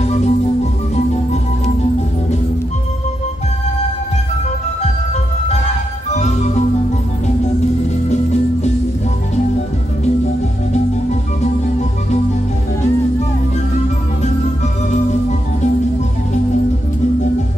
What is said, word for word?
(no speech)